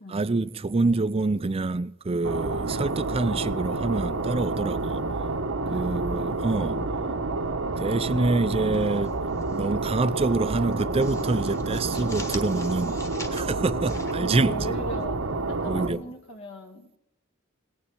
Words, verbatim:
아주 조곤조곤 그냥 그 설득하는 식으로 하면 따라오더라고. 그, 어, 대신에 이제 너무 강압적으로 하면 그때부터 이제 떼쓰고 들어놓는 알지 뭔지. 오히려 오히려 딱 맞게 공격하면